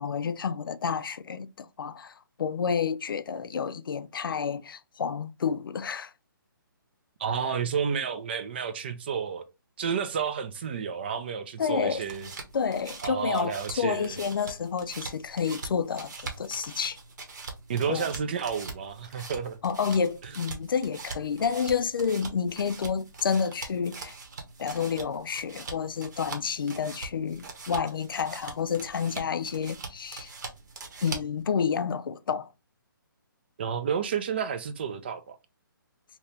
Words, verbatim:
回去看我的大学的话，我会觉得有一点太荒度了。哦，你说没有没没有去做，就是那时候很自由，然后没有去做一对些。对，就没哦，有了解。做一些那时候其实可以做的很多的事情。你说像对，是跳舞吗？哦哦也嗯，这也可以，但是就是你可以多真的去，比方说留学，或者是短期的去外面看看，或是参加一些嗯不一样的活动。然后留学现在还是做得到吧？